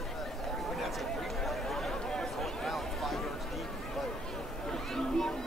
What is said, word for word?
That's a great play. Now five yards deep, but